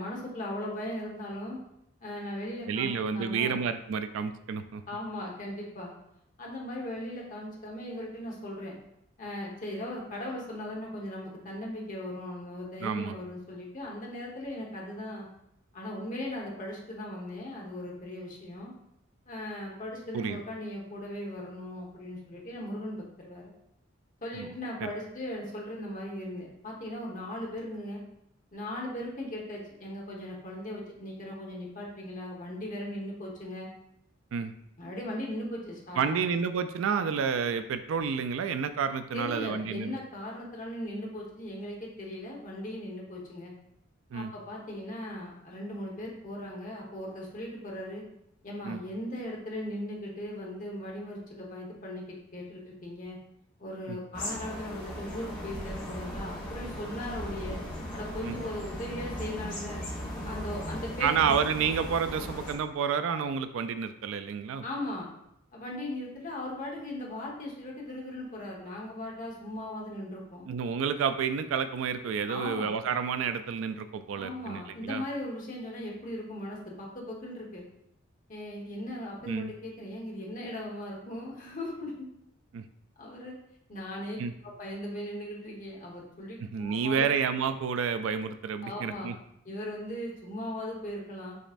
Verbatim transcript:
மனசுக்குள்ள அவ்வளோ பயம் இருந்தாலும், அ நான் வெளியில வெளியில வந்து காமிச்சுக்காம வீரமா இருக்க மாரி காமிச்சுக்கணும். ஆமா, கண்டிப்பா. அந்த மாரி வெளியில காமிச்சுக்காம இவர்ட்டயும் நான் சொல்றேன். அ சரி ஏதாவது ஒரு கடவுள் சொன்னா தானே கொஞ்சம் நமக்கு தன்னம்பிக்கை வரும், ஒரு ஆமா. தைரியம் வரும்னு சொல்லிட்டு, அந்த நேரத்தில எனக்கு அதுதான் ஆனா உண்மையிலேயே நான் அத படிச்சுட்டு தான் வந்தேன். அது ஒரு பெரிய விஷயம். அ படிச்சுட்டு புரியுது. "இன்னொருக்கா நீ என் கூடவே வரணும்" அப்படின்னு சொல்லிட்டு, என் முருகன் பக்தர் வேற. ஓ! சொல்லிட்டு நான் சரி. படிச்சுட்டு சொல்லிட்டு இந்த மாரி இருந்தேன். பார்த்தீங்கன்னா, ஒரு நாலு பேருங்கங்க. நாலு பேருக்கும் கேட்டாச்சு. "ஏங்க கொஞ்சம் நான் குழந்தைய வச்சுட்டு நிக்கிறேன். கொஞ்சம் நிப்பாட்டுறீங்களா? வண்டி வேற நின்னு போச்சுங்க." ம். அப்படியே வண்டி நின்னு போச்சு. ஸ்டாப் வண்டி நின்னு போச்சுன்னா, அதுல பெட்ரோல் இல்லைங்களா? என்ன காரணத்தினால அது தெரியல. வண்டி என்ன நின்னு காரணத்தினால நின்னு போச்சுன்னு எங்களுக்கே தெரியல. வண்டியும் நின்னு போச்சுங்க. ம், அப்ப பார்த்தீங்கன்னா, ரெண்டு, மூணு பேர் போறாங்க. அப்போ ஒருத்தர் சொல்லிட்டு போறாரு, "ஏம்மா ம், எந்த இடத்துல நின்னுக்கிட்டு வந்து வழிமறிச்சுக்க இது பண்ணிக்கிட்டு கேட்டுக்கிட்டு இருக்கீங்க? ஒரு ம். காலங்காலத்துல வந்துட்டு ஊருக்கு போய் சேர போறீங்களா?" அப்படின்னு சொன்னாரே ஒழிய, அட கொஞ்சம் ஒரு உதவியா செய்யலாம்ல. அந்த அந்த ஆனா பேச்சு அவரு நீங்க போற திசை பக்கம் தான் போறாரு. ஆனா உங்களுக்கு வண்டி நிறுத்தல இல்லைங்களா? ஆமா. வண்டிய நிறுத்திட்டு அவர் பாட்டுக்கு இந்த வார்த்தைய சொல்லிட்டு விறுவிறுன்னு போறாரு. நாங்க பாட்டா சும்மாவாவது நின்றுருக்கோம். இன்னும் உங்களுக்கு அப்ப இன்னும் கலக்கமாயிருக்கும். ஏதோ ஆமா. விவகாரமான இடத்துல நின்றுருக்கோம் போல ஆமா. இருக்குன்னு இந்த இல்லைங்களா? மாரி ஒரு விஷயம் சொன்னா எப்படி இருக்கும் மனசு? பக்கு பக்குன்னு இருக்கு. ஏ இது என்ன அப்ப ம், இவர்ட்ட கேட்கிறேன், "ஏங்க இது என்ன இடமா இருக்கும்?" ம், அவரு நானே ம். இப்ப பயந்து போய் நின்னுகிட்டு இருக்கேன். அவர் சொல்லிட்டு நீ சும்மாவாவது வேற ஏம்மா கூட பயமுறுத்துற ஆமா. அப்படிங்கிற இவர் வந்து சும்மாவாவது போயிருக்கலாம்.